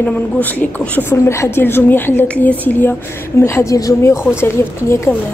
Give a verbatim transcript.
انا ما نقولش لكم شوفوا الملحه ديال الجميه حلات ليا سيليا، الملحه ديال الجميه خوت عليا في الدنيا كامله.